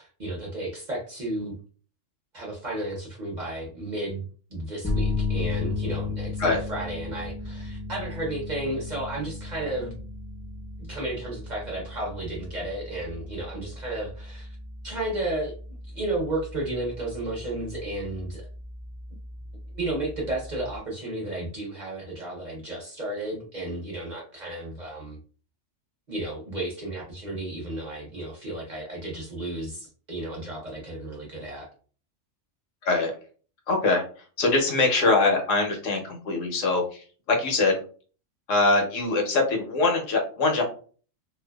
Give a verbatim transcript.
you know, that they expect to have a final answer for me by mid this week, and, you know, it's now Right. Friday, and I haven't heard anything, so I'm just kind of coming to terms with the fact that I probably didn't get it, and, you know, I'm just kind of trying to, you know, work through dealing with those emotions and, you know, make the best of the opportunity that I do have at the job that I just started, and, you know, not kind of, um, you know, wasting the opportunity, even though I, you know, feel like I, I did just lose, you know, a job that I could have been really good at. Right. Okay. So just to make sure I, I understand completely. So, like you said, uh, you accepted one job, one job